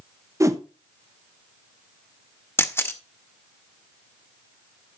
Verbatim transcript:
(no speech)